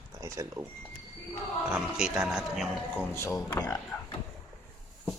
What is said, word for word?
tayo sa loob para makita natin yung console niya.